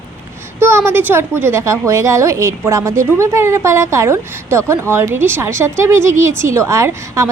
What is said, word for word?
তো আমাদের ছট পুজো দেখা হয়ে গেল। এরপর আমাদের রুমে ফেরার পালা, কারণ তখন অলরেডি সাড়ে সাতটা বেজে গিয়েছিল। আর